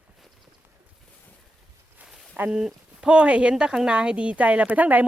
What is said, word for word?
อันพ่อให้เห็นแต่ข้างหน้าให้ดีใจแล้วไปทางใด